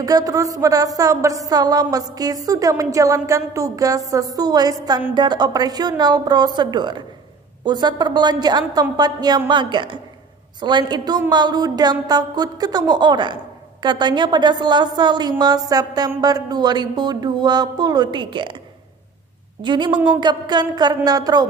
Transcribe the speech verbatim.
juga terus merasa bersalah meski sudah menjalankan tugas sesuai standar operasional prosedur pusat perbelanjaan tempatnya magang. Selain itu malu dan takut ketemu orang, katanya pada Selasa lima September dua ribu dua puluh tiga. Juni mengungkapkan karena trauma